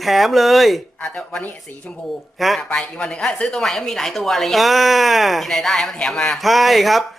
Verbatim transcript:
แถมเลยอาจจะวันนี้สีชมพูไปอีกวันหนึ่งเออซื้อตัวใหม่ก็มีหลายตัวอะไรเงี้ยมีรายได้มันแถมมาใช่ครับ